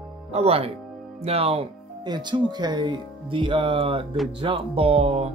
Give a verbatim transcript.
All right, now in two K, the uh, the jump ball